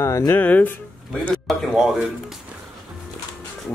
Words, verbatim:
Uh, Nerve. Look at this fucking wall, dude.